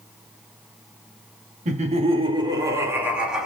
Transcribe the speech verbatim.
(no speech)